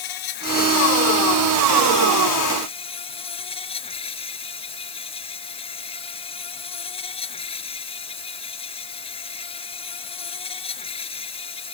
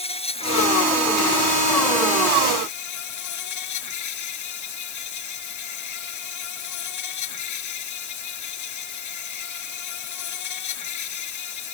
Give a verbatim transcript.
(no speech)